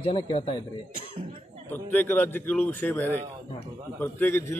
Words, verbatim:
ಜನ ಕೇಳ್ತಾ ಇದ್ರಿ. ಪ್ರತ್ಯೇಕ ರಾಜ್ಯ ಕೇಳುವ ವಿಷಯ ಬೇರೆ, ಪ್ರತ್ಯೇಕ ಜಿಲ್ಲೆ